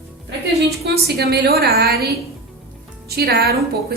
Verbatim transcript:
para que a gente consiga melhorar e tirar um pouco